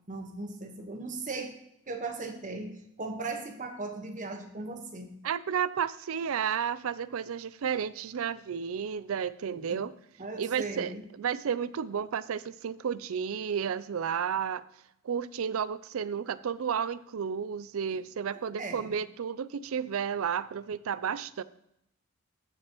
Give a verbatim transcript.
Não, não sei se eu vou. Não sei que eu aceitei comprar esse pacote de viagem com você. É para passear, fazer coisas diferentes na vida, entendeu? Eu e vai sei. ser, vai ser muito bom passar esses cinco dias lá, curtindo algo que você nunca, todo all inclusive. Você vai poder É. comer tudo que tiver lá, aproveitar bastante.